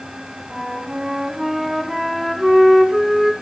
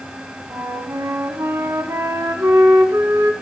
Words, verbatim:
(no speech)